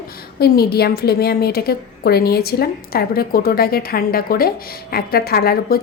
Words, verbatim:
ওই মিডিয়াম ফ্লেমে আমি এটাকে করে নিয়েছিলাম। তারপরে কোটোটাকে ঠান্ডা করে একটা থালার উপর